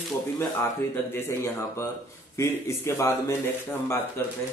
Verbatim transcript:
Copy में आखिरी तक, जैसे यहाँ पर। फिर इसके बाद में नेक्स्ट हम बात करते हैं